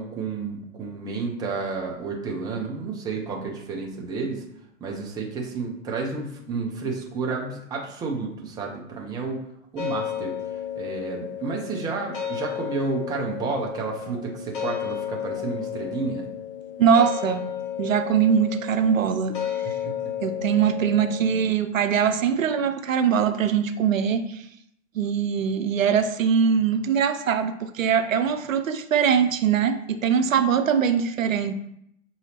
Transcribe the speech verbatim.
com, com menta, hortelã, não sei qual que é a diferença deles, mas eu sei que assim traz um, um frescor abs- absoluto, sabe? Pra mim é o, o master. É, mas você já, já comeu carambola, aquela fruta que você corta, ela fica parecendo uma estrelinha? Nossa, já comi muito carambola. Eu tenho uma prima que o pai dela sempre levava carambola pra gente comer. E, e era assim, muito engraçado, porque é, é uma fruta diferente, né? E tem um sabor também diferente.